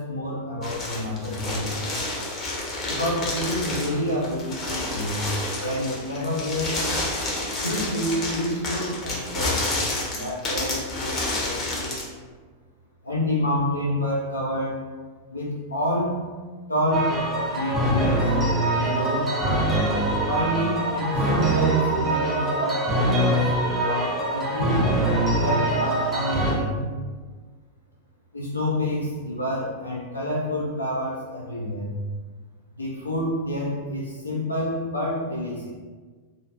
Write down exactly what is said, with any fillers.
more about the market. About the area of the when it never gets and the mountains were covered with all tall trees and those only snow peaks, river, and colorful flowers everywhere. The food there is simple but delicious.